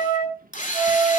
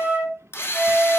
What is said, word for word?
(no speech)